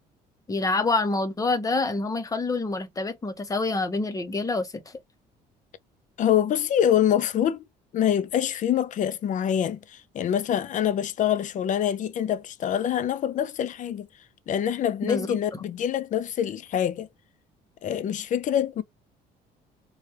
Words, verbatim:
يلعبوا على الموضوع ده، ان هم يخلوا المرتبات متساوية ما بين الرجالة والستات. هو بصي، هو المفروض ما يبقاش فيه مقياس معين. يعني مثلا انا بشتغل الشغلانه دي، انت بتشتغلها، ناخد نفس الحاجه، لان احنا بندي بالظبط. بديلك نفس الحاجه. آه، مش فكره